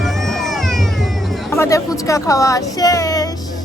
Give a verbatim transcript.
আমাদের ফুচকা খাওয়া শেষ।